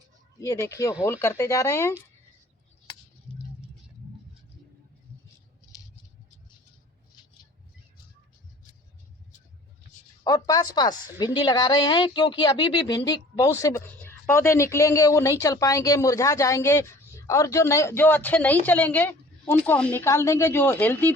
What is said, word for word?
ये देखिए होल करते जा रहे हैं। और पास पास भिंडी लगा रहे हैं, क्योंकि अभी भी भिंडी बहुत से पौधे निकलेंगे, वो नहीं चल पाएंगे, मुरझा जाएंगे। और जो नहीं जो अच्छे नहीं चलेंगे उनको हम निकाल देंगे, जो हेल्दी